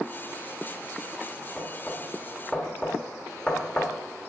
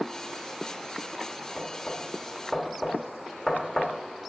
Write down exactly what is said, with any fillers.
(no speech)